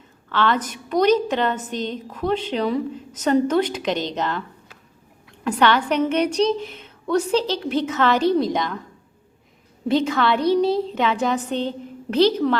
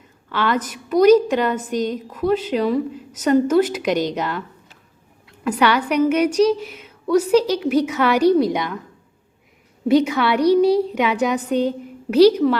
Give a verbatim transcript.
आज पूरी तरह से खुश एवं संतुष्ट करेगा। साथ संगत जी, उससे एक भिखारी मिला। भिखारी ने राजा से भीख